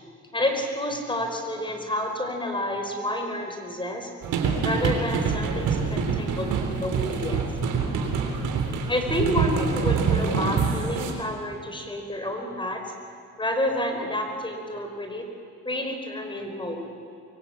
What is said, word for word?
And if schools taught students how to analyze why norms exist rather than simply expecting obe- obedience, I think more people would feel about feeling empowered to shape their own paths rather than adapting to a prede- predetermined mold.